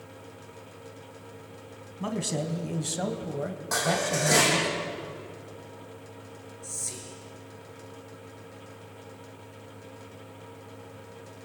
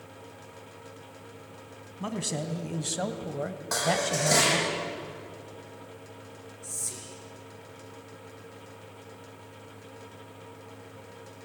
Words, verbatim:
Mother said he is so poor that she has...